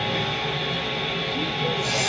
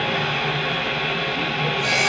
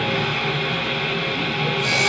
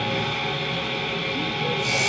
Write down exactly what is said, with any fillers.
(no speech)